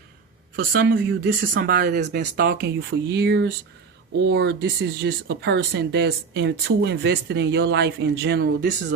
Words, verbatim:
For some of you, this is somebody that's been stalking you for years, or this is just a person that's in, too invested in your life in general. This is a